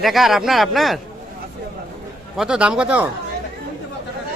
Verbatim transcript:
দেখার আপনার আপনার কত দাম কত?